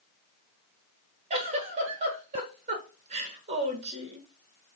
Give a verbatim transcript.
Oh, gee.